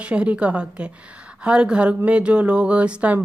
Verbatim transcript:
शहरी का हक है। हर घर में जो लोग इस टाइम